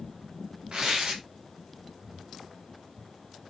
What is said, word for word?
(no speech)